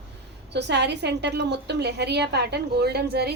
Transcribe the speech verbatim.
so sari centre లో మొత్తం leheriya pattern, golden zari